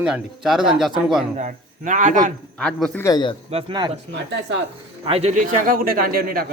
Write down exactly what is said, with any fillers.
अंडी चारच आणि जास्त नको आणू. आठ बसतील काय याच्यात? बसणार. आठ आहे सात. आई जली शेंगा कुठे अंड्यावनी टाका.